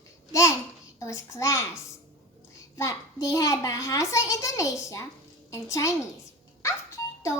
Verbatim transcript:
Then it was class. But they had Bahasa Indonesia and Chinese. After